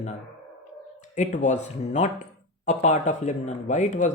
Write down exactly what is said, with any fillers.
Lebanon. It was not a part of Lebanon. Why it was